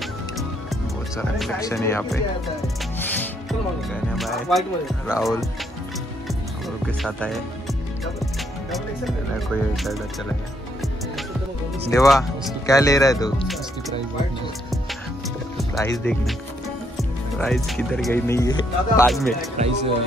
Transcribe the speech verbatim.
बहुत सारा कलेक्शन है यहाँ पे। भाई राहुल हम लोग के साथ आए, कोई इधर चला गया। देवा क्या ले रहा है तू? इसकी प्राइस प्राइस देखने, प्राइस किधर गई नहीं है बाद में। प्राइस